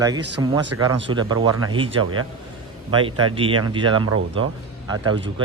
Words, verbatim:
Lagi semua sekarang sudah berwarna hijau ya. Baik tadi yang di dalam raudhah atau juga